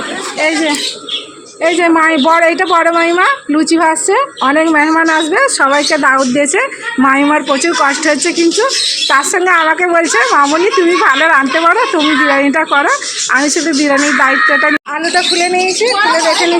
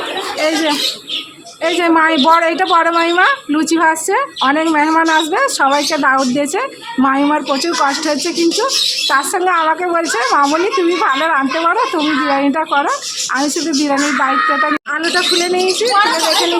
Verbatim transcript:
এই যে এই যে মাই বড় এইটা বড় মাইমা লুচি ভাজছে, অনেক মেহমান আসবে, সবাইকে দাওয়াত দিয়েছে। মাইমার প্রচুর কষ্ট হচ্ছে, কিন্তু তার সঙ্গে আমাকে বলছে মামনি তুমি ভালো রাঁধতে পারো, তুমি বিরিয়ানিটা করো। আমি শুধু বিরিয়ানির দায়িত্বটা, আলুটা খুলে নিয়েছি, খুলে দেখে নিচ্ছি।